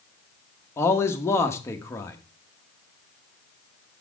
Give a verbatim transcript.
All is lost, they cried.